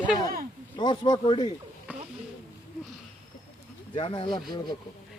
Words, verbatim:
ತೋರ್ಸ್ಬೇಕು ಹೊಡಿ ಜನ ಎಲ್ಲ ಬೀಳ್ಬೇಕು